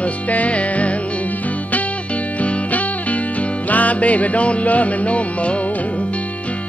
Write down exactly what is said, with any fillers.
Understand, my baby don't love me no more.